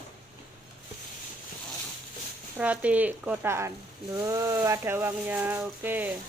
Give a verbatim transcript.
Roti kotaan. Loh, ada uangnya. Oke.